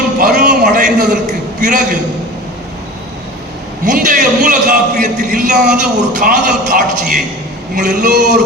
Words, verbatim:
பருவம் அடைந்ததற்கு பிறகு முந்தைய மூல காப்பியத்தில் இல்லாத ஒரு காதல் காட்சியை உங்கள் எல்லோரும்